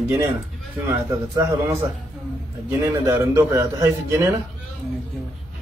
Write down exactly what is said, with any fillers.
الجنينة فيما أعتقد صح ولا ما صح؟ الجنينة دار ندوك يا تحي في الجنينة؟